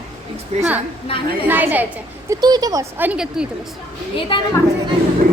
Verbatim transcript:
Expression नाही द्यायचं. तू इथे बस, अनिकेत तू इथे बस. येताना